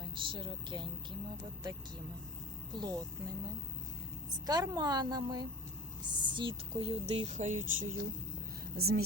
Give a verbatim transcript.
широкенькими, от такими плотними, з карманами, з сіткою дихаючою, з